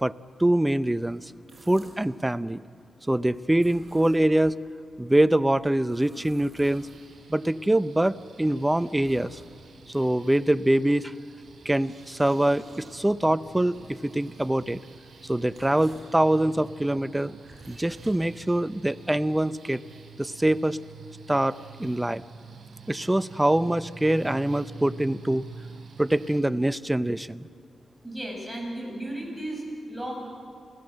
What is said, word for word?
for two main reasons: food and family. So they feed in cold areas where the water is rich in nutrients, but they give birth in warm areas, so where their babies can survive. It's so thoughtful if you think about it. So they travel thousands of kilometers just to make sure their young ones get the safest start in life. It shows how much care animals put into protecting the next generation. Yes, and du- during these long